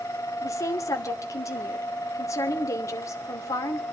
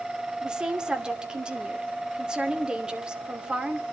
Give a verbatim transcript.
The same subject continued, concerning dangers from foreign